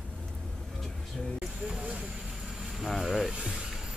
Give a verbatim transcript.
All right.